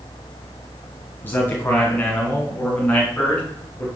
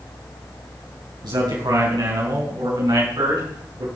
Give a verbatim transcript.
Is that the cry of an animal or of a night bird?